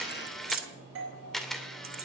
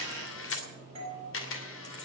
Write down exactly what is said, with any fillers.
(no speech)